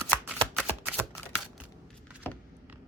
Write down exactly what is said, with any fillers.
(no speech)